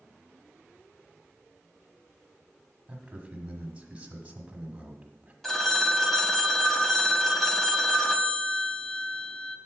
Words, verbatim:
After a few minutes, he said something about